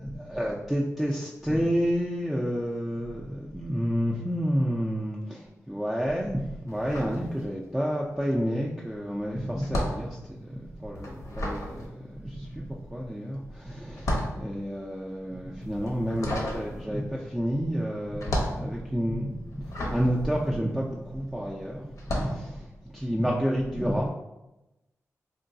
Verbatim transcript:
Euh, détester. euh, mhm. Ouais, ouais, il y a un livre que j'avais pas, pas aimé, qu'on m'avait forcé à lire. C'était de- pour le, pour le- je sais plus pourquoi d'ailleurs. Et euh, finalement, même là, j'avais j'avais pas fini euh, avec une, un auteur que j'aime pas beaucoup par ailleurs, qui est Marguerite Duras.